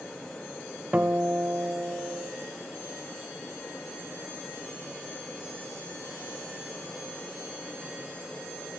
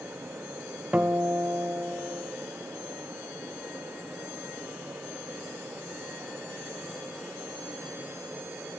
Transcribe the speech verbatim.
(no speech)